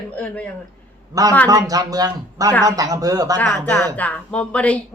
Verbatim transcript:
เอิ้นว่าหยังบ้านบ้านชานเมืองบ้านบ้านต่างอำเภอบ้านต่างอำเภอจ้าจ้าบ่ได้